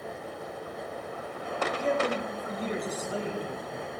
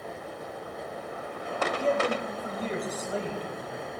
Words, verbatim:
He had been for years studying.